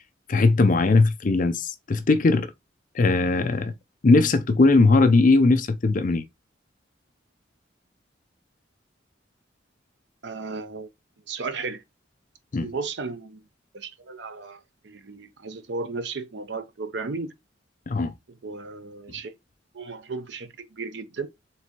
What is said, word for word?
في حتة معينة في الفريلانس، تفتكر آه نفسك تكون المهارة دي ايه ونفسك تبدأ منين؟ آه سؤال حلو. مم. بص انا بشتغل على، يعني عايز اطور نفسي في موضوع البروجرامينج، اه. وشيء هو مطلوب بشكل كبير جدا.